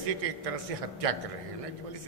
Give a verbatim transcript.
एक एक तरह से हत्या कर रहे हैं ना, केवल